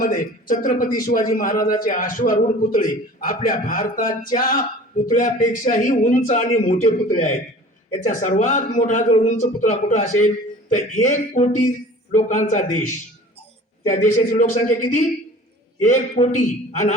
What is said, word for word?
मध्ये छत्रपती शिवाजी महाराजांचे अश्वारूढ पुतळे आपल्या भारताच्या पुतळ्यापेक्षाही उंच आणि मोठे पुतळे आहेत। याचा सर्वात मोठा जर उंच पुतळा कुठं असेल तर एक कोटी लोकांचा देश, त्या देशाची लोकसंख्या किती? एक कोटी। आणि